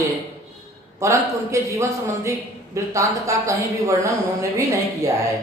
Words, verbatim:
परंतु उनके जीवन संबंधी वृत्तांत का कहीं भी वर्णन उन्होंने भी नहीं किया है।